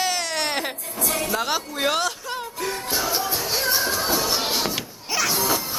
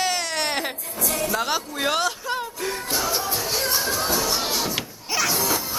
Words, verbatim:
나갔고요.